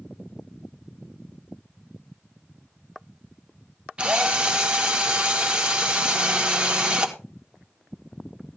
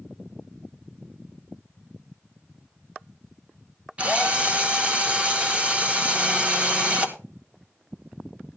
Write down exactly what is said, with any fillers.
(no speech)